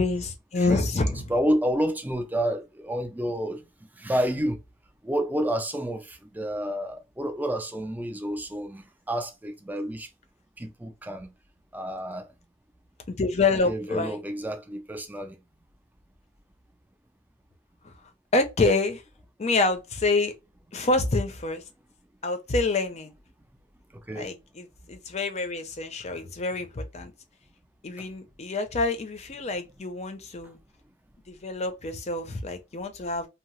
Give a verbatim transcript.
is is But I would, I would love to know that on your by you, what what are some of the what what are some ways or some aspects by which people can uh, develop, right? develop exactly personally? Okay, me, I would say first thing first, I would say learning. Okay. Like it's it's very very essential. It's very important. Even you actually, if you feel like you want to develop yourself, like you want to have